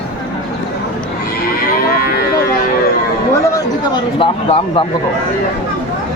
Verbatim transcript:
দাম দাম দাম কত?